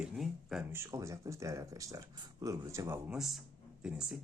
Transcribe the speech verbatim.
vermiş olacaktır değerli arkadaşlar. Bu durumda cevabımız Denizli